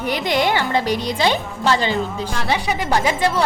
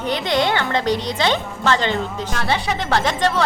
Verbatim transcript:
খেয়ে দিয়ে আমরা বেরিয়ে যাই বাজারের উদ্দেশ্যে। দাদার সাথে বাজার যাবো।